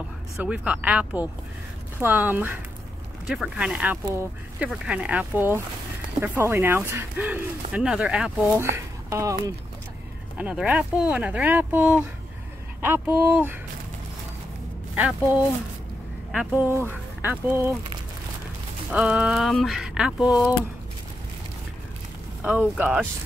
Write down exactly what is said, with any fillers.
So we've got apple, plum, different kind of apple, different kind of apple. They're falling out. Another apple, um, another apple, another apple, apple, apple, apple, apple, um, apple. Oh gosh,